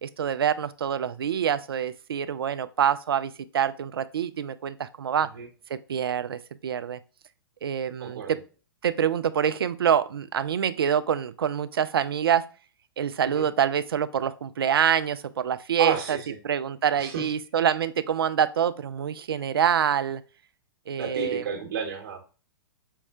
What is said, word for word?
esto de vernos todos los días o de decir, bueno, paso a visitarte un ratito y me cuentas cómo va, Ujú, se pierde, se pierde. Em, concuerdo. te, te pregunto, por ejemplo, mm, a mí me quedó con, con muchas amigas el Ujú. saludo tal vez solo por los cumpleaños o por las Ah, sí, fiestas y sí. preguntar allí solamente cómo anda todo, pero muy general. La típica del eh, cumpleaños, ajá.